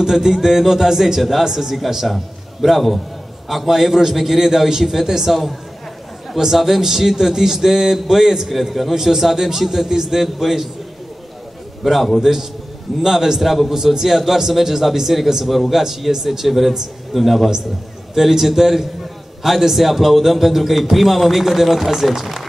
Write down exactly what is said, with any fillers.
de nota zece, da? Să zic așa. Bravo. Acum e vreo șmecherie de au ieșit fete sau... O să avem și tătici de băieți, cred că, nu? Și o să avem și tătici de băieți. Bravo. Deci n-aveți treabă cu soția, doar să mergeți la biserică să vă rugați și este ce vreți dumneavoastră. Felicitări! Haideți să-i aplaudăm pentru că e prima mămică de nota zece.